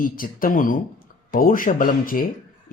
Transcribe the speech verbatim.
ఈ చిత్తమును పౌరుష బలంచే